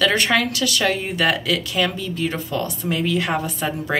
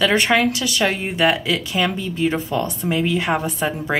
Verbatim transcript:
that are trying to show you that it can be beautiful. So maybe you have a sudden break